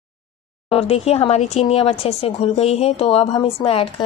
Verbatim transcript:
और देखिए हमारी चीनी अब अच्छे से घुल गई है। तो अब हम इसमें ऐड कर